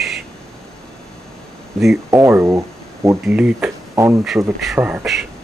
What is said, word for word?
the oil would leak onto the tracks.